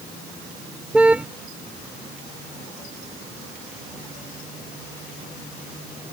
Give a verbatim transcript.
(no speech)